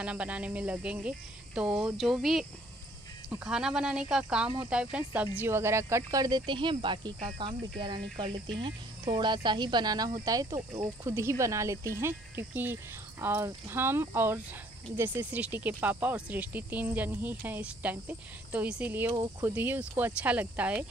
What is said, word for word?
खाना बनाने में लगेंगे। तो जो भी खाना बनाने का काम होता है फ्रेंड्स, सब्जी वगैरह कट कर देते हैं, बाकी का काम बिटिया रानी कर लेती हैं। थोड़ा सा ही बनाना होता है तो वो खुद ही बना लेती हैं, क्योंकि आ, हम और जैसे सृष्टि के पापा और सृष्टि तीन जन ही हैं इस टाइम पे, तो इसीलिए वो खुद ही उसको अच्छा लगता है